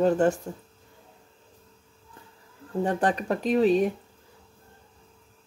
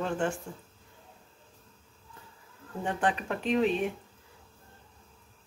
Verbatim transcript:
जबरदस्त अंदर तक पकी हुई है।